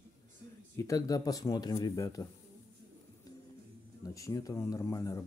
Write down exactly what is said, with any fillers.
И тогда посмотрим, ребята, начнет оно нормально работать.